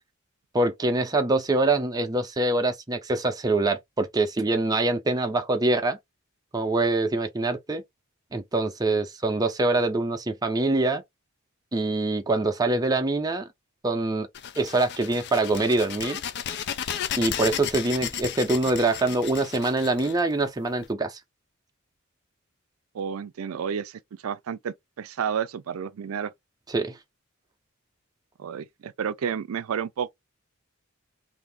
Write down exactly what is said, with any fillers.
Porque en esas doce horas es doce horas sin acceso al celular, porque si bien no hay antenas bajo tierra, como puedes imaginarte, entonces son doce horas de turno sin familia y cuando sales de la mina son es horas que tienes para comer y dormir y por eso se tiene este turno de trabajando una semana en la mina y una semana en tu casa. Oh, entiendo. Oye, se escucha bastante pesado eso para los mineros. Sí. Oye, espero que mejore un poco